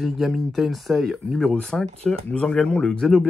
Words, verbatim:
Gaming Tensei numéro cinq. Nous avons également le Xenoblade